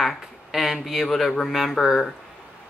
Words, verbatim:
back and be able to remember